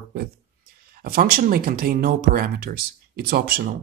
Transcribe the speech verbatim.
with. A function may contain no parameters. It's optional.